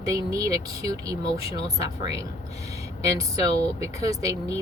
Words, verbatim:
they need acute emotional suffering. And so because they need